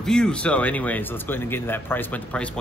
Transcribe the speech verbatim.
view. So anyways, let's go ahead and get into that price point. The price point